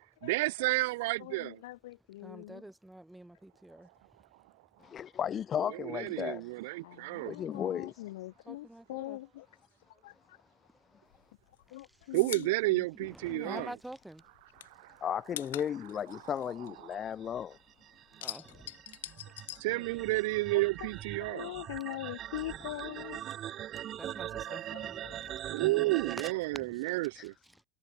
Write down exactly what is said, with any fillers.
That sound right there. Um, that is not me and my P T R. Why are you talking oh, like that? that? Is what they call. What's your voice? Talking like that. Who is that in your P T R? Why am I talking? Oh, I couldn't hear you. Like, you sounded like you was mad low. Oh. Tell me who that is in your P T R. That's my sister. Ooh, Lord have mercy.